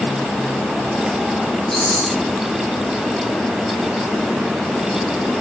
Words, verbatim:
(no speech)